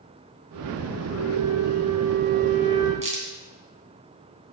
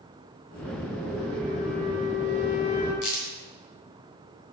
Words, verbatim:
(no speech)